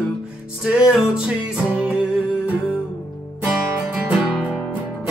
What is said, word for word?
still chasing you.